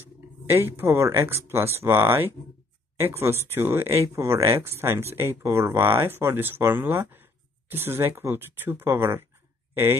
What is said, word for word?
a power x plus y equals to a power x times a power y. For this formula, this is equal to two power a